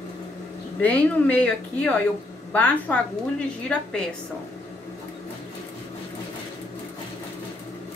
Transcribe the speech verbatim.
Bem no meio aqui, ó, eu baixo a agulha e giro a peça, ó.